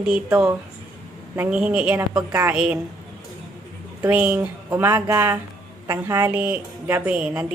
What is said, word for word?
dito. Nangihingi yan ng pagkain. Tuwing umaga, tanghali, gabi. Nandito